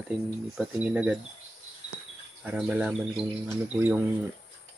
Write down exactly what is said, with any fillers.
natin ipatingin agad para malaman kung ano po yung